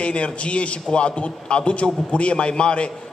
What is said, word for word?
energie și cu adu aduce o bucurie mai mare